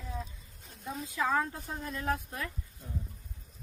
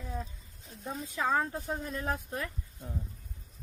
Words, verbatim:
एकदम शांत असा झालेला असतोय.